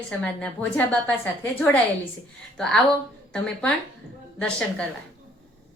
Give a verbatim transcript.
સમાજના ભોજા બાપા સાથે જોડાયેલી છે. તો આવો તમે પણ દર્શન કરવા.